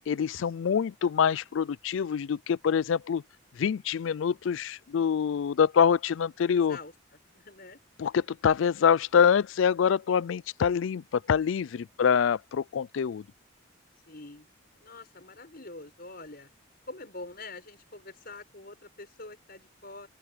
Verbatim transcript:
eles são muito mais produtivos do que, por exemplo, vinte minutos do da tua rotina anterior. Exausta, né. Porque tu estava exausta antes e agora tua mente tá limpa, tá livre pra para o conteúdo. Sim. Nossa, maravilhoso. Olha, como é bom, né, a gente conversar com outra pessoa que tá de fora